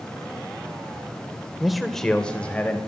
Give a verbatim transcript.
Mister Shields has had an